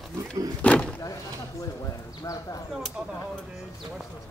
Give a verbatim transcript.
That's not the way it went. As a matter of fact, on the holidays,